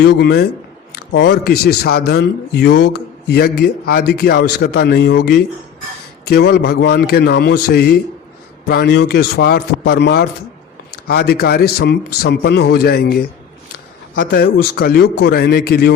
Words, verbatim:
युग में और किसी साधन, योग, यज्ञ आदि की आवश्यकता नहीं होगी। केवल भगवान के नामों से ही प्राणियों के स्वार्थ, परमार्थ आदि कार्य संपन्न हो जाएंगे। अतः उस कलयुग को रहने के लिए